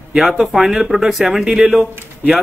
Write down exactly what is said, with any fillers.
या तो final product seventy ले लो या